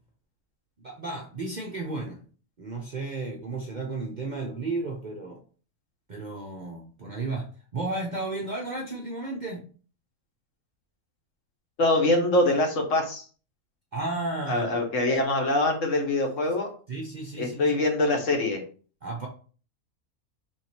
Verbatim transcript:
Va, va, dicen que es buena. No sé cómo será con el tema de los libros, pero, pero por ahí va. ¿Vos has estado viendo algo, Nacho, últimamente? Estado viendo The Last of Us, Ah, a- a- que habíamos hablado antes del videojuego. sí, sí, sí, sí, Estoy sí. viendo la serie. Ah, pa-